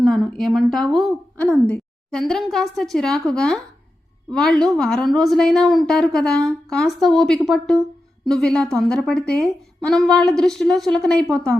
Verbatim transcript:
నాను ఏమంటావు అని అంది. చంద్రం కాస్త చిరాకుగా, వాళ్ళు వారం రోజులైనా ఉంటారు కదా, కాస్త ఓపిక పట్టు. నువ్వు ఇలా తొందరపడితే మనం వాళ్ళ దృష్టిలో చులకనైపోతాం.